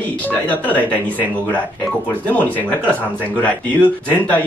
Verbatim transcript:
次第だったらだいたいにせんごぐらい、えー、国公立でもにせんごひゃくからさんぜんぐらいっていう全体